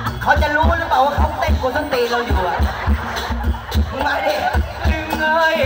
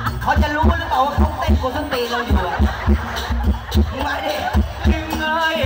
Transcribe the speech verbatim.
เขาจะรู้หรือเปล่าว่าเขาเต้นโกสันตีเราอยู่อะมาดิจึงเงย